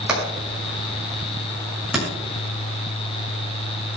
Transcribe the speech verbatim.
(no speech)